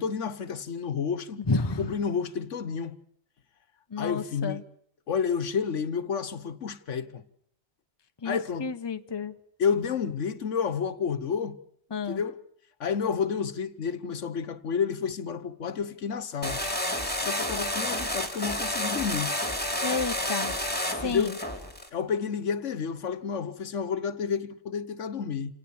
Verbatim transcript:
todinho na frente, assim, no rosto, cobrindo o rosto dele todinho. Aí eu fiz, Nossa, olha, eu gelei, meu coração foi pros pés, pô. que Aí pronto, esquisito. eu dei um grito, meu avô acordou, Ah, entendeu? Aí meu avô deu uns gritos nele, começou a brincar com ele, ele foi-se embora pro quarto e eu fiquei na sala. Só que eu tava tão agitado que eu não consegui dormir, eita, entendeu? sim. Aí eu peguei e liguei a T V, eu falei com meu avô, falei assim, eu vou ligar a T V aqui pra poder tentar dormir.